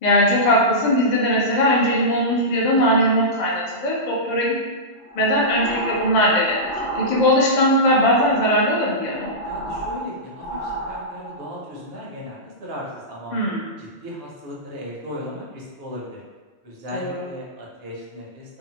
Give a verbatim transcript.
Yani çok haklısın. Bizde de mesela önce limonlu su ya da nane limon kaynatılır. Doktora gitmeden öncelikle bunlar denenir. Peki bu alışkanlıklar bazen zararlı olabiliyor mu? Yani şöyle ki hafif şekerlerde doğal çözümler genelde zararsız ama Hımm. ciddi hastalıkları evde oyalamak riskli olabilir. Doğru. Özellikle ateş, nefes